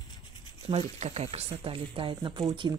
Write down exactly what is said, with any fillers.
Смотрите, какая красота летает на паутинке.